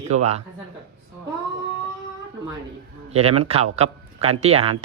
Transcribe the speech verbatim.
คือว่าเฮ็ดให้มันเข้ากับการตี้อาหาร